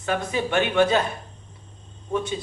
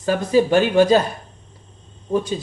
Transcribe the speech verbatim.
सबसे बड़ी वजह उच्च